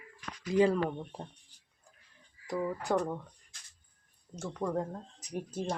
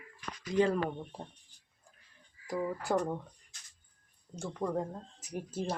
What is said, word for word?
Real Mamata. তো চলো দুপুরবেলা আজকে কী